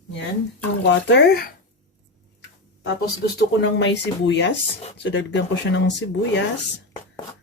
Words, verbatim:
Yan, yung water. Tapos gusto ko ng may sibuyas. So, dagdagan ko siya ng sibuyas.